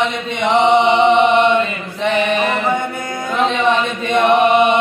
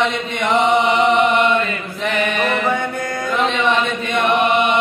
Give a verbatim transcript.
वाले थे और हुसैन रोने वाले थे और